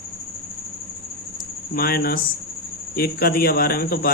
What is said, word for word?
minus एक का दिया बारह में तो